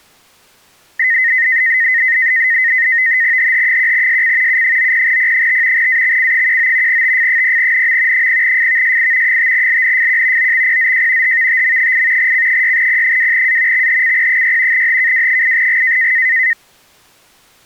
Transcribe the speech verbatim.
(no speech)